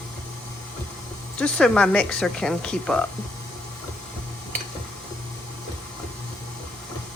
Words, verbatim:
just so my mixer can keep up.